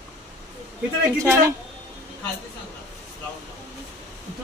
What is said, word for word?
किती किती